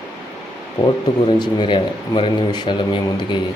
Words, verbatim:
port గురించి మీరే మరిన్ని విషయాలు మీ ముందుకి